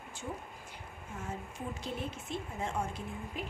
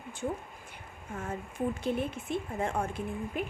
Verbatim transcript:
जो फूड के लिए किसी अदर ऑर्गेनिज्म पे